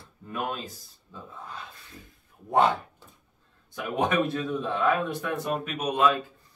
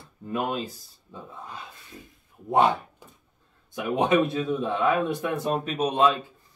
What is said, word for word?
noise. Why? So why would you do that? I understand some people like